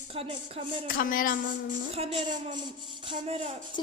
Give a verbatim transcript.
Kane, kamera, kameramanım. Kameramanım. Kamera.